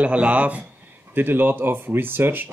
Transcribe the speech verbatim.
Halav did a lot of research